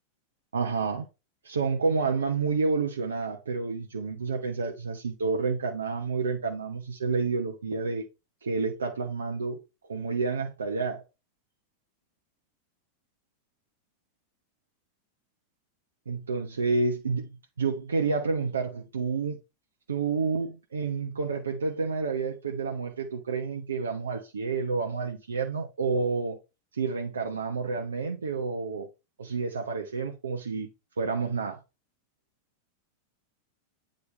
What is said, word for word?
Ajá, son como almas muy evolucionadas, pero yo me puse a pensar, o sea, si todos reencarnamos y reencarnamos, esa es la ideología de que él está plasmando, cómo llegan hasta allá. Entonces, y- yo quería preguntarte, tú, tú, en- con respecto al tema de la vida después de la muerte, ¿tú crees en que vamos al cielo, vamos al infierno, o si reencarnamos realmente, o, o si desaparecemos como si fuéramos nada?